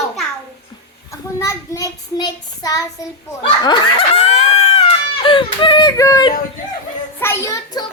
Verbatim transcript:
Ikaw. Ako nag next next sa cellphone. Very good. Sa YouTube.